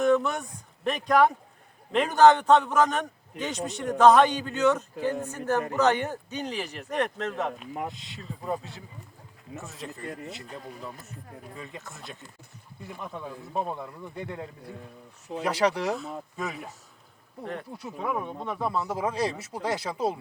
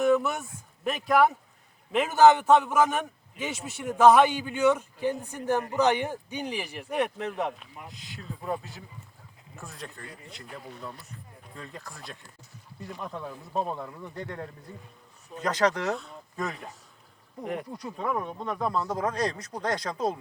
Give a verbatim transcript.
mekan. Mevlüt abi tabi buranın geçmişini daha iyi biliyor. Kendisinden burayı dinleyeceğiz. Evet Mevlüt abi. Şimdi bura bizim Kızılcaköy'ün içinde bulunduğumuz bölge Kızılcaköy. Bizim atalarımız, babalarımızın, dedelerimizin yaşadığı bölge. Bu evet. Uçuntular orada. Bunlar zamanında buralar evmiş. Burada yaşantı olmuş.